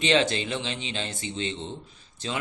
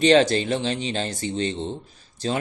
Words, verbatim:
တရကြိမ်လုပ်ငန်းကြီးတိုင်းအစည်းအဝေးကို